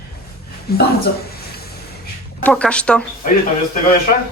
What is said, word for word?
Bardzo. Pokaż to. A ile tam jest tego jeszcze?